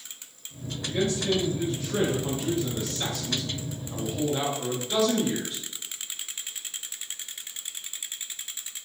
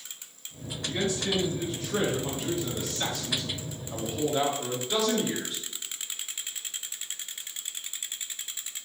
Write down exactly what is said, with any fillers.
Against him is treasure hunters and assassins, and will hold out for a dozen years.